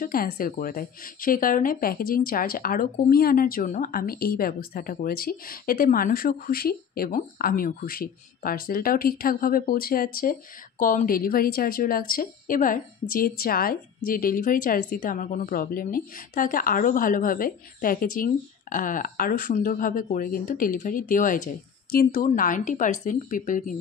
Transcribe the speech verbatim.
Cancel করে দেয়। সেই কারণে প্যাকেজিং চার্জ আরও কমিয়ে আনার জন্য আমি এই ব্যবস্থাটা করেছি। এতে মানুষও খুশি এবং আমিও খুশি। পার্সেলটাও ঠিকঠাকভাবে পৌঁছে যাচ্ছে, কম ডেলিভারি চার্জও লাগছে। এবার যে চায় যে ডেলিভারি চার্জ দিতে আমার কোনো প্রবলেম নেই, তাকে আরও ভালোভাবে প্যাকেজিং আরও সুন্দরভাবে করে কিন্তু ডেলিভারি দেওয়াই যায়। কিন্তু নাইনটি পার্সেন্ট পিপল কিন্তু